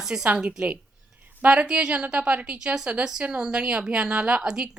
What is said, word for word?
असे सांगितले. भारतीय जनता पार्टीच्या सदस्य नोंदणी अभियानाला अधिक